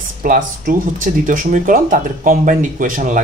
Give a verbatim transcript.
Plus two হচ্ছে দ্বিতীয় সমীকরণ, তাদের কম্বাইন্ড ইকুয়েশন লাগে।